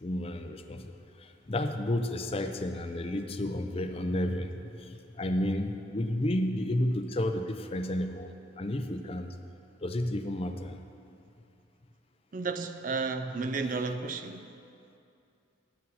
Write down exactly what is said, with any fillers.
woman response. That's both exciting and a little unve- unnerving. I mean, will we be able to tell the difference anymore? And if we can't, does it even matter? That's a million dollar question.